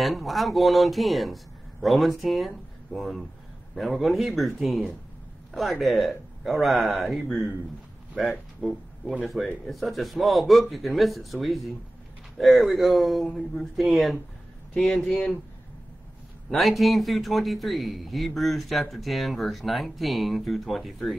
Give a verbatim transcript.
Well, I'm going on tens. Romans ten. Going, now we're going to Hebrews ten. I like that. All right, Hebrews. Back, going this way. It's such a small book, you can miss it so easy. There we go. Hebrews ten. ten, ten. nineteen through twenty-three. Hebrews chapter ten, verse nineteen through twenty-three.